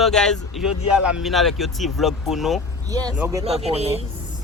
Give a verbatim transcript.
So guys, jodi a la mina avec yo ti vlog pour nous. Yes, nous vlog it is.